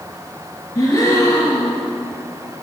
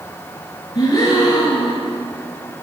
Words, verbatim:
(no speech)